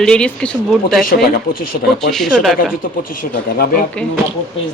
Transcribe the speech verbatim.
ladies কিছু বুট দেখাই পঁচিশশো টাকা পঁচিশশো টাকা জুতো পঁচিশশো টাকা রাবে আপনি